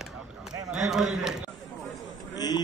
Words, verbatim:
ఈ